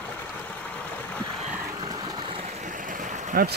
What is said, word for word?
That's